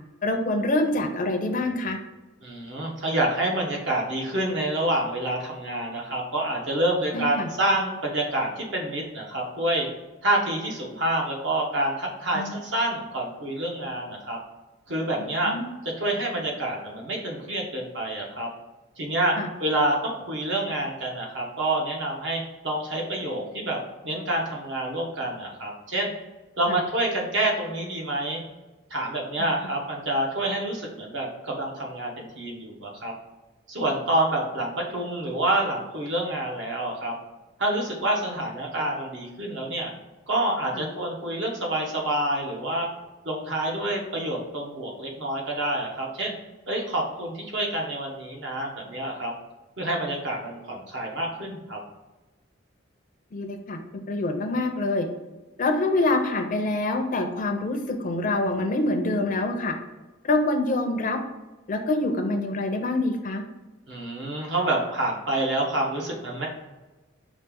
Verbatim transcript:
เราควรเริ่มจากอะไรได้บ้างคะอืมถ้าอยากให้บรรยากาศดีขึ้นในระหว่างเวลาทำงานนะครับก็อาจจะเริ่มโดยการใช่ค่ะสร้างบรรยากาศที่เป็นมิตรนะครับด้วยท่าทีที่สุภาพแล้วก็การทักทายอืมสั้นๆก่อนคุยเรื่องงานนะครับคือแบบเนี้ยอืมจะช่วยให้บรรยากาศอะมันไม่ตึงเครียดเกินไปอะครับทีเนี้ยเวค่ะลาต้องคุยเรื่องงานกันนะครับก็แนะนำให้ลองใช้ประโยคที่แบบเน้นการทำงานร่วมกันนะครับเช่นเรามาช่ค่ะวยกันแก้ตรงนี้ดีไหม ถามแบบเนี้ยคอืมรับมันจะช่วยให้รู้สึกเหมือนแบบกำลังทำงานเป็นทีมอยู่อะครับส่วนตอนแบบหลังประชุมหรือว่าหลังคุยเรื่องงานแล้วอะครับถ้ารู้สึกว่าสถานการณ์มันดีขึ้นแล้วเนี่ยก็อาจจะชค่ะวนคุยเรื่องสบายๆหรือว่าลงท้ายด้วยประโยคตรงบวกเล็กน้อยก็ได้อะครับเช่นเฮ้ยขอบคุณที่ช่วยกันในวันนี้นะแบบเนี้ยครับเพื่อให้บรรยากาศมันผ่อนคลายมากขึ้นครับ ดีเลยค่ะเป็นประโยชน์มากๆเลยแล้วถ้าเวลาผ่านไปแล้วแต่ความรู้สึกของเราอะมันไม่เหมือนเดิมแล้วอะค่ะเราควรยอมรับแล้วก็อยู่กับมันอย่างไรได้บ้างดีคะอืมถ้าแบบผ่านไปแล้วความรู้สึกมันไม่